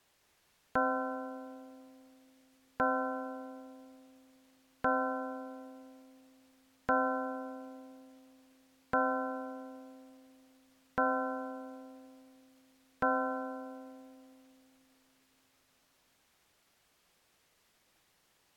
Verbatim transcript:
(no speech)